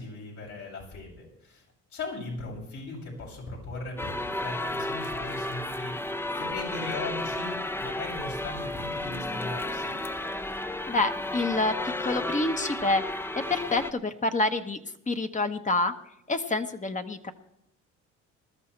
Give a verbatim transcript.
di vivere la fede. C'è un libro, un film che posso proporre per credere oggi non è costante in tutti questi versi? Beh, Il Piccolo Principe è perfetto per parlare di spiritualità e senso della vita.